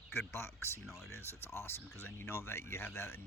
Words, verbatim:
good bucks, you know, it is. It's awesome because then you know that you have that